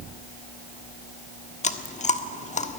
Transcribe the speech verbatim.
(no speech)